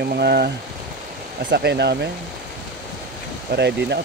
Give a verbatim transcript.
Yung mga asakay namin ready na.